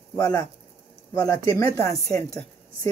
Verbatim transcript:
Voilà. Voilà, te mettre enceinte.